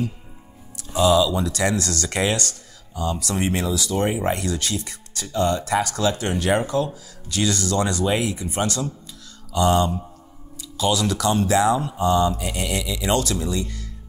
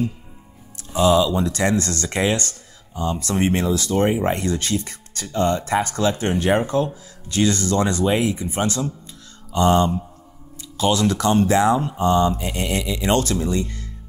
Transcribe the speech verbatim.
uh, one to ten. This is Zacchaeus. Um, some of you may know the story, right? He's a chief uh, tax collector in Jericho. Jesus is on his way. He confronts him, um, calls him to come down, um, and, and, and ultimately